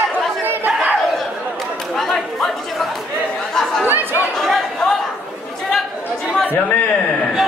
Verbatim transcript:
やめ